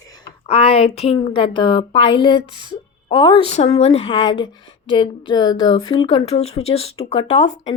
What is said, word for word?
I think that the pilots or someone had did uh, the fuel control switches to cut off and